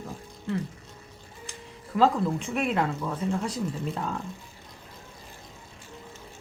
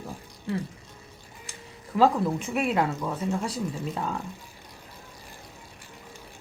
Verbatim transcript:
음. 그만큼 농축액이라는 거 생각하시면 됩니다.